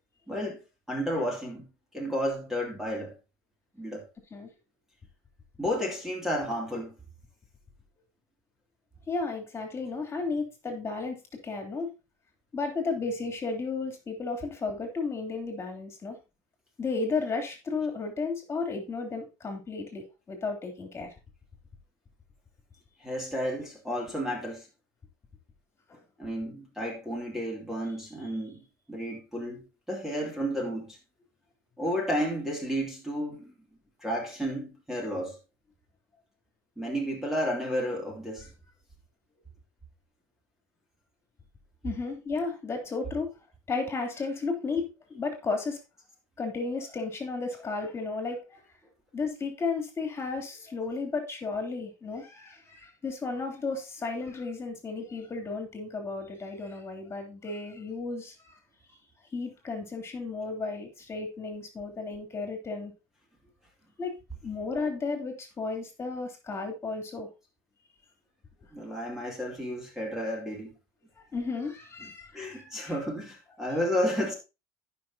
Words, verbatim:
while underwashing can cause dirt buildup. Mhm. Both extremes are harmful. Yeah, exactly. No, hand needs that balanced care, no. But with the busy schedules, people often forget to maintain the balance, no. They either rush through routines or ignore them completely without taking care. Hairstyles also matters. I mean, tight ponytail, buns, and braid pull the hair from the roots. Over time, this leads to traction hair loss. Many people are unaware of this. Mm-hmm. Yeah, that's so true. Tight hairstyles look neat, but causes continuous tension on the scalp. You know, like this weakens the hair slowly but surely. No, this one of those silent reasons many people don't think about it. I don't know why, but they use heat consumption more while straightening, smoothening, keratin. Like more are there which spoils the scalp also. Well, I myself use hair dryer daily. Mm-hmm. So I was always